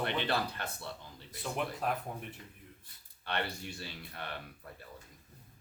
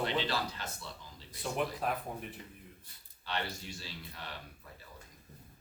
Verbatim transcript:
I did on Tesla only, basically. So what platform did you use? I was using um, Fidelity.